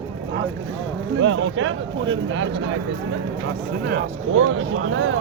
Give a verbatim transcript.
Va aka to'rlarni narxini aytasizmi? Rostini. O, shunda